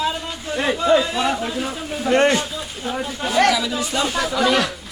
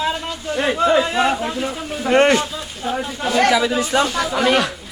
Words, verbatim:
জাবেদুল ইসলাম, আমি